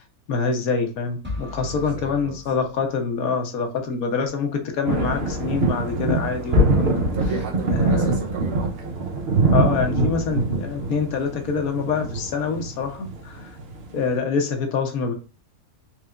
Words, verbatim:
ملهاش زي، فاهم؟ وخاصة كمان صداقات ال اه صداقات المدرسة ممكن تكمل معاك سنين بعد كده عادي وكل. انت في حد من المدرسه اه. لسه مكمل معاك؟ آه، يعني في مثلا اتنين تلاتة كده اللي هم بقى في الثانوي الصراحة. آه لا، لسه في تواصل ما